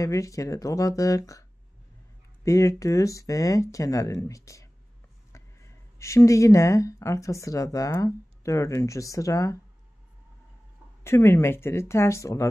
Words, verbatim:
Bir kere doladık. Bir düz ve kenar ilmek. Şimdi yine arka sırada dördüncü sıra tüm ilmekleri ters olarak